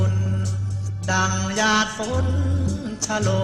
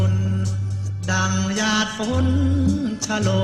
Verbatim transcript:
ดังหยาดฝนชะโล